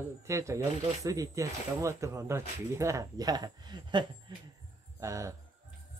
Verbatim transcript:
theo trò dân có xứ thì theo chỉ có một từ hòn đỏ chữ nha, dạ, à,